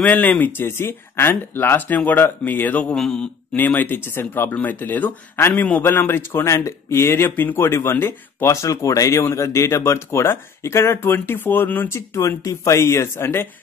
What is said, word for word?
Email name ఇచ్చేసి and last name కూడా మీ ఏదో నేమ్ అయితే ఇచ్చేసండి, ప్రాబ్లం అయితే లేదు. అండ్ మీ మొబైల్ నెంబర్ ఇచ్చుకోండి అండ్ ఏరియా పిన్ కోడ్ ఇవ్వండి, పోస్టల్ కోడ్ ఐడియా ఉంది కదా, డేట్ ఆఫ్ బర్త్ కూడా. ఇక్కడ ట్వంటీ ఫోర్ నుంచి ట్వంటీ ఫైవ్ ఇయర్స్ అంటే